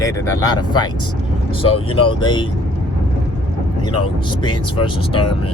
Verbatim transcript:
in a lot of fights. So, you know, they, you know, Spence versus Thurman.